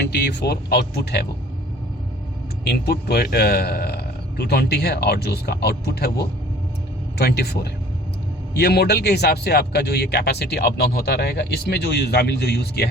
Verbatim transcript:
Twenty four output है, वो input to twenty है और जो उसका आउटपुट है वो ट्वेंटी फोर है। ये मॉडल के हिसाब से आपका जो ये कैपेसिटी अप डाउन होता रहेगा। इसमें जो जामिल जो यूज़ किया है